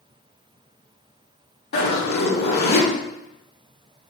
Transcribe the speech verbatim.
(no speech)